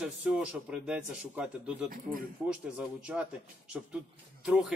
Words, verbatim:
Всього, що прийдеться шукати додаткові кошти, залучати, щоб тут трохи